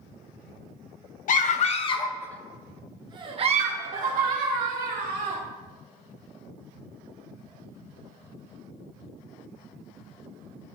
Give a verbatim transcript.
(no speech)